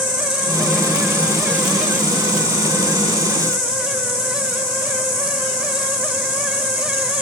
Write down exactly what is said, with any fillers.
(no speech)